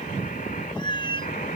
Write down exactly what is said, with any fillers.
(no speech)